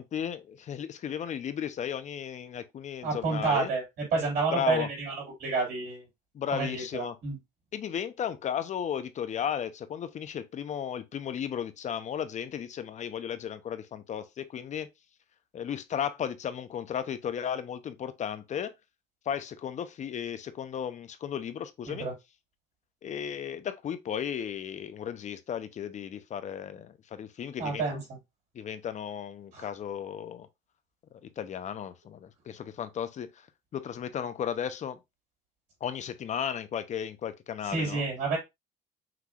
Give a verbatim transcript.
che scrivevano i libri, sai, ogni in alcuni A giornali. puntate e poi se andavano bene Bravo, venivano pubblicati come libro. bravissimo. Mh. E diventa un caso editoriale, cioè quando finisce il primo il primo libro, diciamo, la gente dice: "Ma io voglio leggere ancora di Fantozzi", e quindi, ehm, lui strappa, diciamo, un contratto editoriale molto importante, fa il secondo fi ehm, secondo mhmm, secondo libro, scusami, Libro. e da cui poi un regista gli chiede di di fare di fare il film che Ah, diventa pensa. diventano un caso, uhm, italiano, insomma adesso penso che Fantozzi lo trasmettano ancora adesso ogni settimana in qualche in qualche canale, Sì, no? sì, vabbè